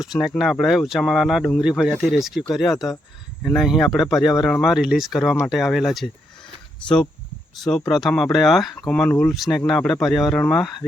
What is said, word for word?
સ્નેકને આપણે ઊંચામાળાના ડુંગરી ફળિયાથી રેસ્ક્યુ કર્યા હતા એને અહીં આપણે પર્યાવરણમાં રિલીઝ કરવા માટે આવેલા છે. સો સૌ પ્રથમ આપણે આ કોમન વુલ્ફ સ્નેકને આપણે પર્યાવરણમાં